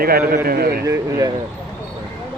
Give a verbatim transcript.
കാര്യത്തിൽ